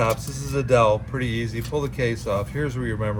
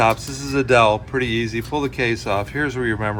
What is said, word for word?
This is Adele, pretty easy. Pull the case off. Here's where you remember